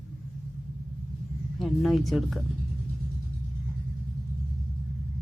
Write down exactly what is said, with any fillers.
എണ്ണ ഒഴിച്ചു കൊടുക്കുക.